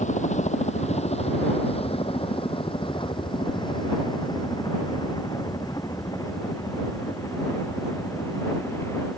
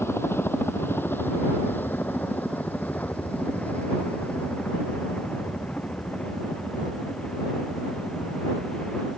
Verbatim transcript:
(no speech)